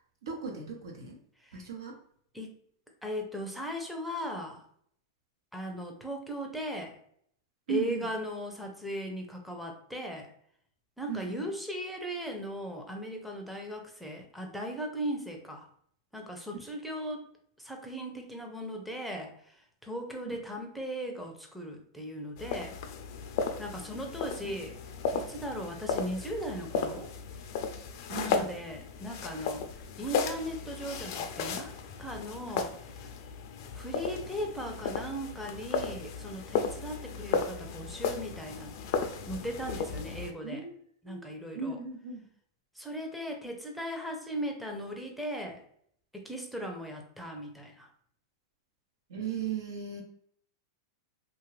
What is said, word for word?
どこでどこで場所はいえっと最初はあの東京で映画うん。の撮影に関わって、なんか うんうん。ユーシーエルエー のアメリカの大学生、あ、大学院生か。なんか卒業作品的なもので、東京で短編映画を作るっていうので、なんかその当時、いつだろう、私にじゅう代の頃なので、なんかあの、インターネット上じゃなくて、なんかの、フリーペーパーかなんかにその手伝ってくれる方募集みたいなの載ってたんですよね、英語うん。で。なんかいろいうん。うろ。ん。それで手伝い始めたノリでエキストラもやったみたいな。うん。えー